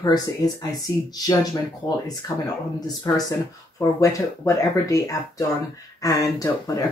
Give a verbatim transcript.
person is, I see judgment call is coming on this person for whatever they have done and uh, whatever